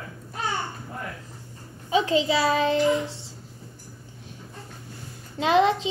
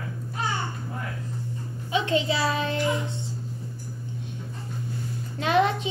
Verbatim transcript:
Okay, guys. Now that you